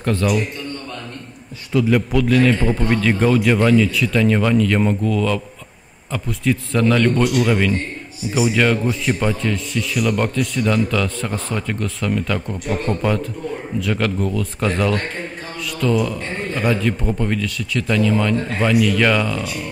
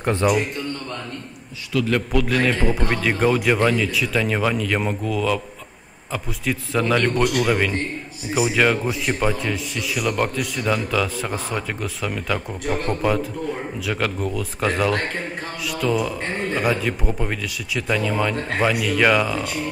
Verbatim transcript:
сказал, что для подлинной проповеди Гаудия Вани, читания Вани я могу опуститься на любой уровень. Гаудия Гошчипати, Шишила Бхактисиданта, Сарасвати Госвами Такур Прабхупад, Джагадгуру сказал, что ради проповеди читания Вани я